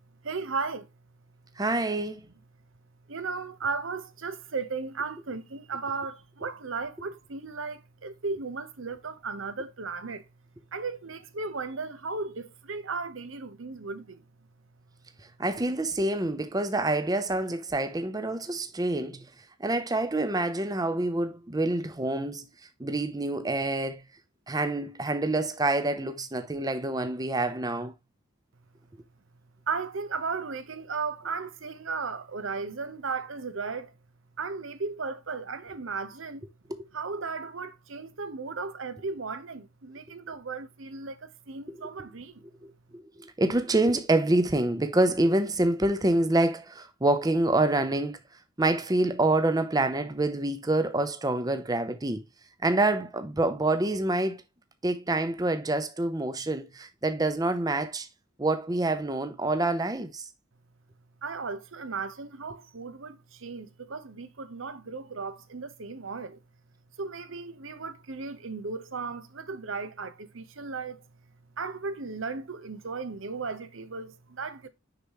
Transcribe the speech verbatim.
Hey, hi. Hi. You know, I was just sitting and thinking about what life would feel like if we humans lived on another planet, and it makes me wonder how different our daily routines would be. I feel the same because the idea sounds exciting but also strange. And I try to imagine how we would build homes, breathe new air, and handle a sky that looks nothing like the one we have now. I think about waking up and seeing a horizon that is red and maybe purple, and imagine how that would change the mood of every morning, making the world feel like a scene from a dream. It would change everything because even simple things like walking or running might feel odd on a planet with weaker or stronger gravity. And our b- bodies might take time to adjust to motion that does not match what we have known all our lives. I also imagine how food would change because we could not grow crops in the same oil. So maybe we would create indoor farms with bright artificial lights and would learn to enjoy new vegetables that grow.